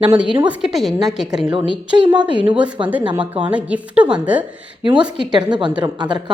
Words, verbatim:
நம்ம அந்த யூனிவர்ஸ் கிட்ட என்ன கேட்குறீங்களோ நிச்சயமாக யூனிவர்ஸ் வந்து நமக்கான கிஃப்ட் வந்து யூனிவர்ஸ் கிட்டேருந்து வந்துடும். அதற்கான